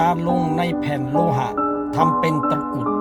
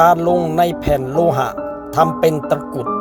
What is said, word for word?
การลงในแผ่นโลหะทำเป็นตะกรุด